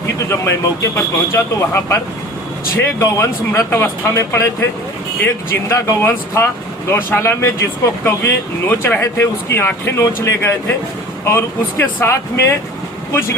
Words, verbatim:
तो जब मैं मौके पर पहुंचा तो वहां पर छह गौवंश मृत अवस्था में पड़े थे। एक जिंदा गौवंश था गौशाला में जिसको कौवे नोच रहे थे, उसकी आंखें नोच ले गए थे और उसके साथ में कुछ